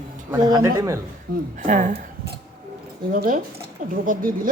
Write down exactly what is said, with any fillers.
মানে hundred M L হ্যাঁ এইভাবে ড্রপার দিয়ে দিলে